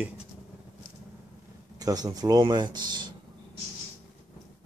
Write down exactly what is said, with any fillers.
Custom floor mats.